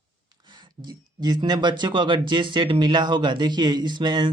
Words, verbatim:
जि- जितने बच्चे को अगर जे सेट मिला होगा, देखिए इसमें